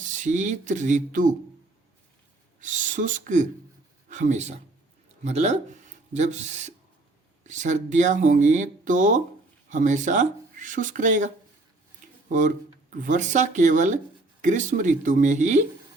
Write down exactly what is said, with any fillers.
शीत ऋतु शुष्क हमेशा, मतलब जब सर्दियाँ होंगी तो हमेशा शुष्क रहेगा, और वर्षा केवल ग्रीष्म ऋतु में ही